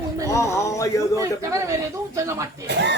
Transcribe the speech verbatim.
ஏதோ தவிர வேற எதுவும் சொல்ல மாட்டேன்.